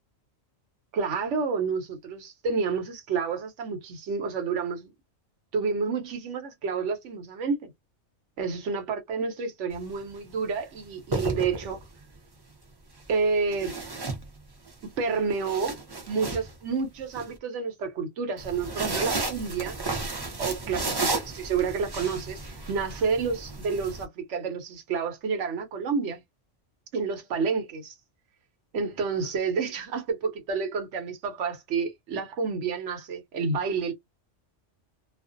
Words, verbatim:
Claro, nosotros teníamos esclavos hasta muchísimo, o sea, duramos, tuvimos muchísimos esclavos lastimosamente. Eso es una parte de nuestra historia muy, muy dura y, y de hecho eh, permeó muchos, muchos ámbitos de nuestra cultura. O sea, no, por ejemplo, la cumbia, o claro, estoy segura que la conoces, nace de los, de los, africa- de los esclavos que llegaron a Colombia, en los palenques. Entonces, de hecho, hace poquito le conté a mis papás que la cumbia nace, el baile